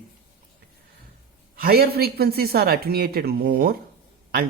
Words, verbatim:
Higher frequencies are attenuated more and